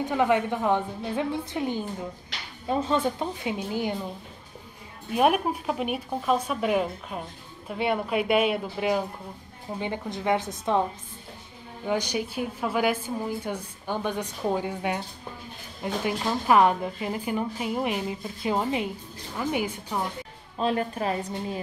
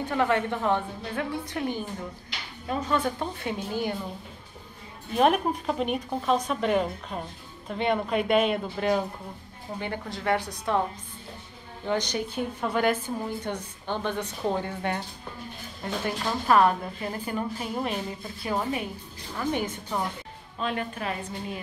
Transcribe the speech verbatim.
Muito na vibe do rosa, mas é muito lindo. É um rosa tão feminino. E olha como fica bonito com calça branca. Tá vendo? Com a ideia do branco. Combina com diversos tops. Eu achei que favorece muito as, ambas as cores, né? Mas eu tô encantada. Pena que não tem o M, porque eu amei. Amei esse top. Olha atrás, menina.